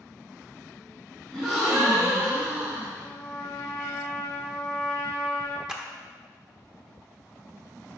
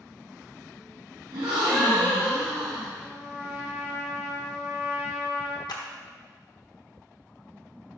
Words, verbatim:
(no speech)